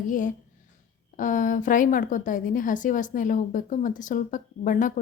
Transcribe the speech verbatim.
Fry ಮಾಡ್ಕೊತಾ ಇದ್ದೀನಿ. ಹಸಿ ವಾಸನೆ ಎಲ್ಲ ಹೋಗಬೇಕು ಮತ್ತು ಸ್ವಲ್ಪ ಬಣ್ಣ